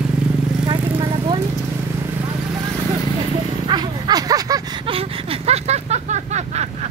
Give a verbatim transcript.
Starting Malabon.